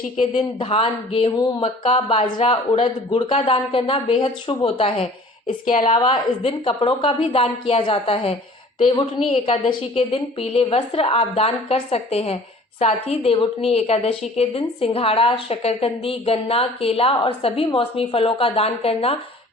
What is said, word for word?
के दिन धान, गेहूं, मक्का, बाजरा, उड़द, गुड़ का दान करना बेहद शुभ होता है। इसके अलावा इस दिन कपड़ों का भी दान किया जाता है। देवउठनी एकादशी के दिन पीले वस्त्र आप दान कर सकते हैं। साथ ही देवउठनी एकादशी के दिन सिंघाड़ा, शकरकंदी, गन्ना, केला और सभी मौसमी फलों का दान करना